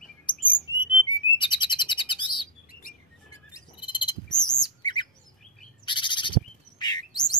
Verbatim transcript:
You